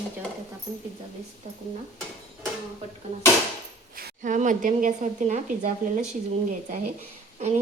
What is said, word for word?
ह्याच्यावर त्याचा आपण पिझ्झा बेस टाकून ना पटकन असं हा मध्यम गॅसवरती ना पिझ्झा आपल्याला शिजवून घ्यायचा आहे. आणि